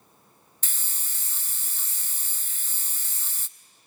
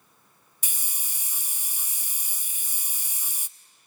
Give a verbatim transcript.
(no speech)